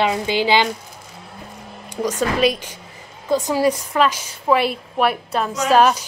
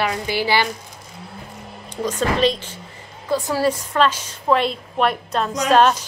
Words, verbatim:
R and B now. Got some bleach, got some of this Flash spray wipe down stuff.